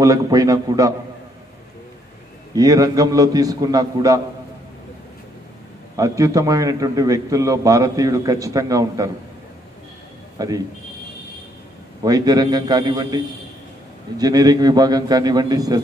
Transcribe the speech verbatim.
పోయినా కూడా ఏ రంగంలో తీసుకున్నా కూడా అత్యుత్తమమైనటువంటి వ్యక్తుల్లో భారతీయుడు ఖచ్చితంగా ఉంటారు. అది వైద్య రంగం కానివ్వండి, ఇంజనీరింగ్ విభాగం కానివ్వండి,